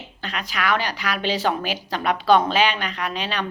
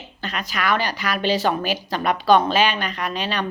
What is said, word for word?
นะคะเช้าเนี่ยทานไปเลยสองเม็ดสำหรับกล่องแรกนะคะแนะน